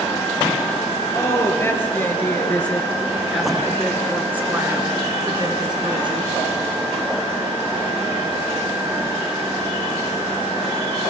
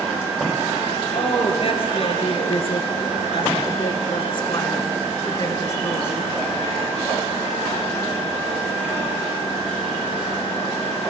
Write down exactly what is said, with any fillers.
Oh, that's the idea. Visit as a big work slab to David's glory.